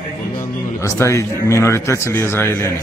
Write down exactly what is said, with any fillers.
Ăsta e minoritățile izraeliene.